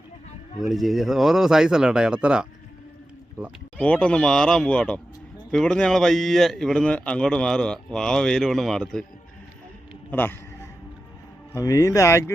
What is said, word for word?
ഓരോ സൈസല്ല കേട്ടോ, ഇടത്തര. ഫോട്ടോ ഒന്ന് മാറാൻ പോവാ കേട്ടോ. അപ്പോൾ ഇവിടുന്ന് ഞങ്ങൾ പയ്യെ ഇവിടുന്ന് അങ്ങോട്ട് മാറുക. വാവ വെയിൽ കൊണ്ട് മാറത്ത് എടാ. മീനിൻ്റെ ആക്ടി